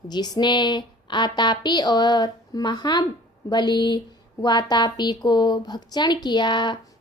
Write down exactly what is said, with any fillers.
जिसने आतापी और महाबली वातापी को भक्षण किया,